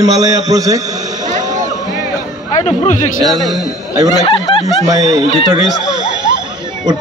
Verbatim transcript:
Himalaya project. I do project. And I would like to introduce my guitarist.